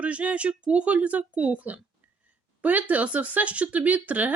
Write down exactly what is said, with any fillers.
спорожняючи кухоль за кухлем. Пити – оце все, що тобі треба?